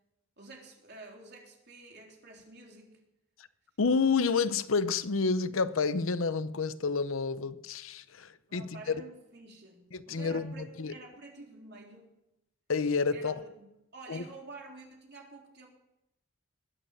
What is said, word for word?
Os, ex, eh, os X P Express Music. Ui, o Express Music, epá, enganava-me com esse telemóvel. Tch. E Opa, era tinha, mesmo fixe. e Aquilo tinha era uma preto, que era preto e vermelho. aí era Era tão. lindo. Olha, e roubaram, eu tinha há pouco tempo.